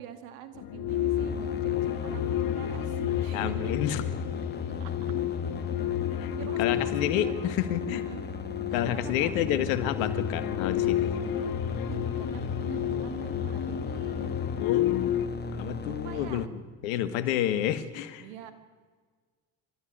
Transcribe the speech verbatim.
kebiasaan saking busy ngecek-ngecek orang itu rahasia. Amin. Kalau kakak sendiri, kalau kakak sendiri itu jurusan apa tuh kak? Kalau di sini? Oh, apa tuh? Lupa ya? Kayaknya lupa deh.